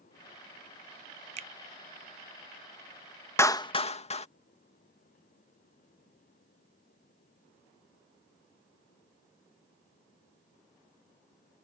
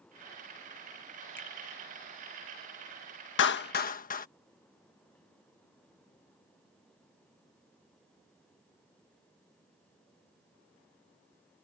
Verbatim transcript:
(no speech)